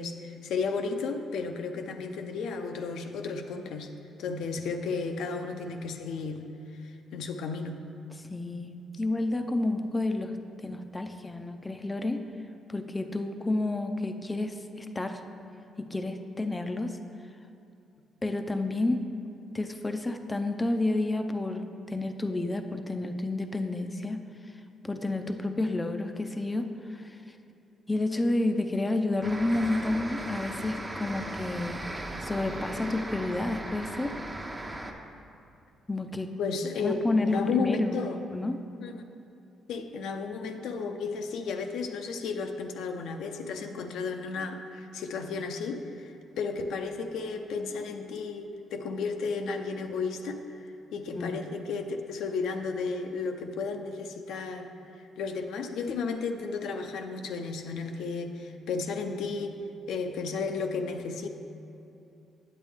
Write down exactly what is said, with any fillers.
Sería bonito, pero creo que también tendría otros, otros contras. Entonces creo que cada uno tiene que seguir en su camino. Sí, igual da como un poco de, los, de nostalgia, ¿no crees, Lore? Porque tú como que quieres estar y quieres tenerlos, pero también te esfuerzas tanto día a día por tener tu vida, por tener tu independencia, por tener tus propios logros, qué sé yo. Y el hecho de, de querer ayudarlos un montón a veces como que sobrepasa tus prioridades, ¿puede ser? Como que pues, puedes eh, ponerlo primero, momento, ¿no? Sí, en algún momento quizás sí, y a veces, no sé si lo has pensado alguna vez, si te has encontrado en una situación así, pero que parece que pensar en ti te convierte en alguien egoísta y que parece que te estás olvidando de lo que puedan necesitar los demás. Yo últimamente intento trabajar mucho en eso, en el que pensar en ti, eh, pensar en lo que necesitas